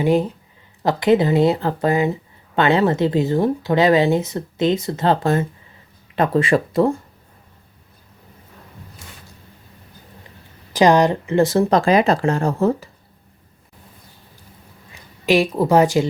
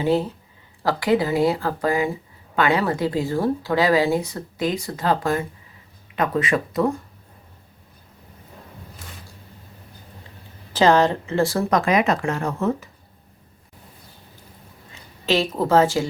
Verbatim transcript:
धणे अख्खे धणे आपण पाण्यामध्ये भिजवून थोड्या वेळाने सु ते सुद्धा आपण टाकू शकतो. चार लसूण पाकळ्या टाकणार आहोत. एक उभा चिरलेला